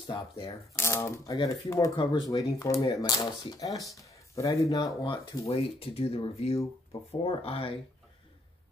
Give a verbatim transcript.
stop there. Um, I got a few more covers waiting for me at my L C S, but I did not want to wait to do the review before I